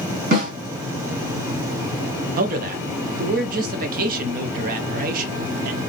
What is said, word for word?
Older that. We're just the vacation mode direction.